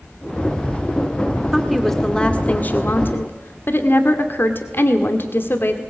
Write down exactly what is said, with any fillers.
Coffee was the last thing she wanted, but it never occurred to anyone to disobey the